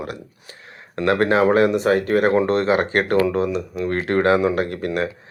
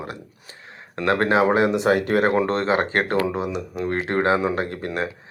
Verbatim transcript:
പറഞ്ഞു. എന്നാൽ പിന്നെ അവളെ ഒന്ന് സൈറ്റ് വരെ കൊണ്ടുപോയി കറക്കിയിട്ട് കൊണ്ടുവന്ന് വീട്ടിൽ വിടാമെന്നുണ്ടെങ്കിൽ പിന്നെ